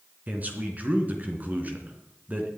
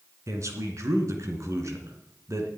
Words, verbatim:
Hence, we drew the conclusion that